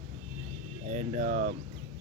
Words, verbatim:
and uh,